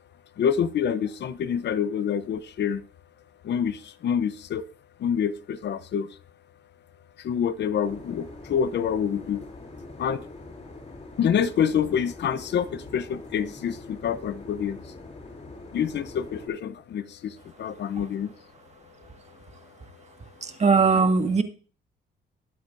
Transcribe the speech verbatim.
We also feel like there's something inside of us that is worth sharing when we when we self when we express ourselves through whatever we, through whatever we do. And the next question for you is, can self-expression exist without an audience? Do you think self-expression can exist without an audience? Um,